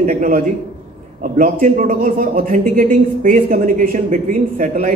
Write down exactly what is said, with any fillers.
technology, a blockchain protocol for authenticating space communication between satellite